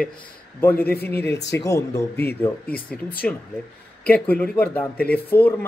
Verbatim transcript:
voglio definire il secondo video istituzionale, che è quello riguardante le forme